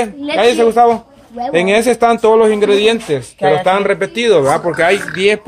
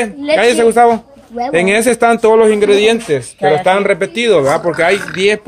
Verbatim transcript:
Cállese, Gustavo. En ese están todos los ingredientes, pero están repetidos, ¿verdad? Porque hay diez